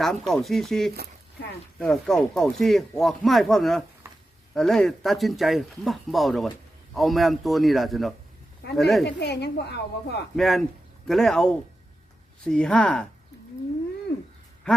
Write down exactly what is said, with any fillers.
สามเก้าสี่สี่เออเก้าเก้าสี่ออกไม้พร้อมนะเลยตัดสินใจบ้าเบาเด้อเอาแมมตัวนี้ล่ะสิเนาะก็เลยแท้ๆยังบ่เอาบ่พ่อแมนก็เลยเอาสี่ห้า